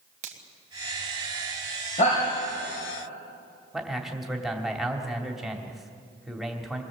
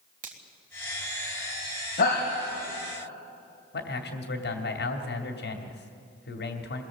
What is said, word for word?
What actions were done by Alexander Jannaeus, who reigned twenty